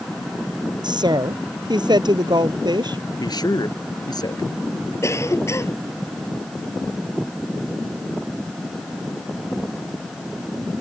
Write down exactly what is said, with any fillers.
"Sir," he said to the goldfish. "Be sure," he said.